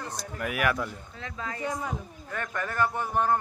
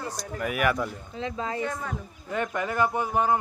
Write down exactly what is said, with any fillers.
नहीं आता ले पहले का पोज मारो।